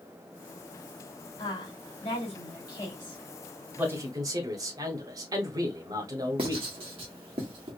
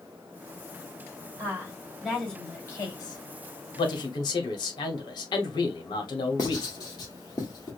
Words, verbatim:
Ah, that isn't the case. But if you consider it scandalous, and really, Martin O'Reilly...